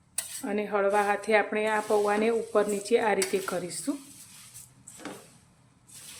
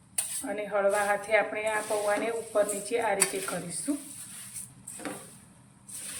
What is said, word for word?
અને હળવા હાથે આપણે આ પૌવાને ઉપર નીચે આ રીતે કરીશું।